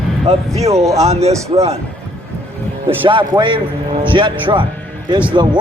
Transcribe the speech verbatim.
of fuel on this run. The Shockwave jet truck is the